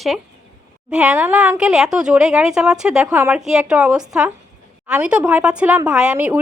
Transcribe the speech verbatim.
ভ্যানওয়ালা uncle এত জোরে গাড়ি চালাচ্ছে, দেখো আমার কি একটা অবস্থা। আমি তো ভয় পাচ্ছিলাম ভাই আমি